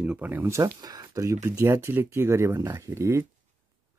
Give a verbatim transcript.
दिनुपर्ने हुन्छ। तर यो विद्यार्थीले के गरे भन्दाखेरि